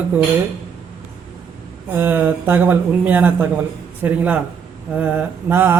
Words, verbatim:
ஒரு தகவல், உண்மையான தகவல். சரிங்களா? நான்